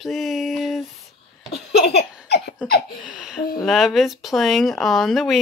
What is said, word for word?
please. Love is playing on the Wii.